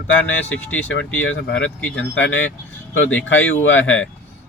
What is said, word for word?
जनता ने sixty seventy years Bharat की जनता ने तो देखा ही हुआ है